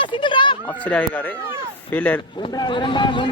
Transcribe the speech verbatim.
Of side ஆகிருக்காரு. Fielder